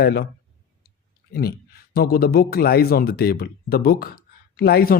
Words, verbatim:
ആയല്ലോ. ഇനി നോക്കൂ, the book lies on the table. The book lies on